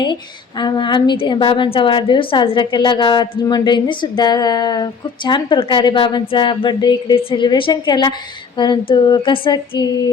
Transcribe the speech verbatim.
आम्ही बाबांचा वाढदिवस साजरा केला. गावातील मंडळींनी सुद्धा खूप छान प्रकारे बाबांचा बड्डे इकडे सेलिब्रेशन केला. परंतु कसं की